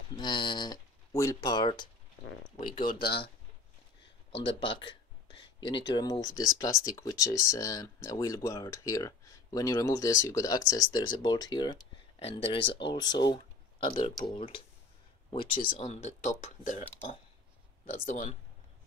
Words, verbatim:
uh, wheel part, we got the on the back. You need to remove this plastic, which is uh, a wheel guard here. When you remove this, you got access. There's a bolt here, and there is also other bolt which is on the top there. Oh, that's the one.